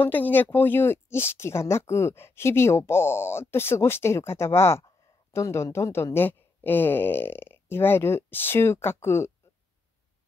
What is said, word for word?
本当にね、こういう意識がなく、日々をぼーっと過ごしている方は、どんどんどんどんね、えー、いわゆる収穫